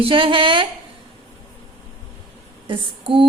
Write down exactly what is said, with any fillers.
विषय है स्कूल